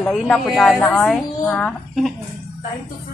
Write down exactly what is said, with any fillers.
Lain na po daan na ay. Ha?